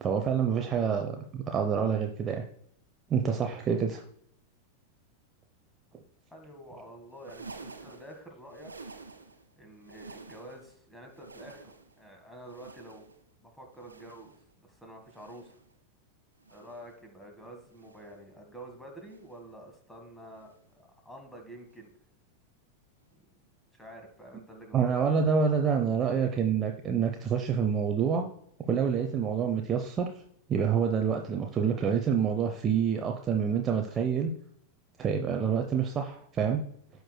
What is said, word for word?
فهو فعلا مفيش حاجة أقدر أقولها غير كده يعني. أنت صح كده كده. يعني وعلى الله، يعني بص انت من الاخر رايك ان الجواز، يعني انت في الاخر، يعني انا دلوقتي لو بفكر اتجوز بس انا مفيش عروسه، رايك يبقى جواز مب... يعني اتجوز بدري ولا استنى انضج يمكن؟ مش عارف، فاهم انت اللي أنا جواك. ولا ده ولا ده، أنا رأيك إنك إنك تخش في الموضوع، ولو لقيت الموضوع متيسر يبقى هو ده الوقت اللي مكتوب لك. لو لقيت الموضوع فيه أكتر من ما أنت متخيل فيبقى الوقت مش صح، فاهم؟